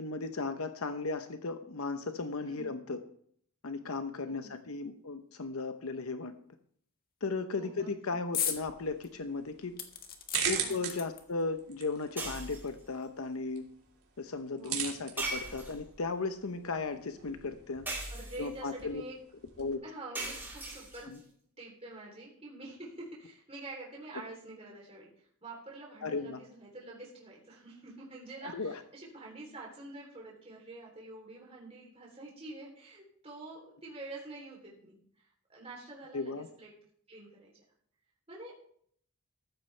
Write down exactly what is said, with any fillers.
मध्ये जागा चांगली असली तर माणसाचं मनही हं. रमतं आणि काम करण्यासाठी अ, समजा आपल्याला हे वाटतं. तर अ, हो कधी-कधी ना. काय होतं ना आपल्या किचनमध्ये, की खूप अ, जास्त जेवणाचे भांडे पडतात आणि समजा हो. धुण्यासाठी पडतात आणि त्यावेळेस तुम्ही काय ॲडजस्टमेंट करता? तर ते किंवा त्यासाठी पातेलं मी एक त्यावेळेस हां, म्हणजे खूप हं. सोपंच टिप आहे माझी, की मी मी काय करते, मी आळस नाही करत अशा वेळी. वापरलं भांडं अरे वाह! लगेच धुवायचं, लगेच ठेवायचं. म्हणजे ना अरे वाह! अशी भांडी साचून नाही पडत, की "अरे, आता एवढी भांडी घासायची आहे." तो ती वेळच नाही येऊ देत मी. नाश्ता झाला, अरे वाह! लगेच प्लेट क्लीन करायच्या. म्हणजे